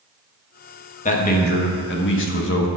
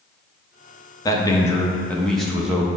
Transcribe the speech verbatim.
That danger at least was over.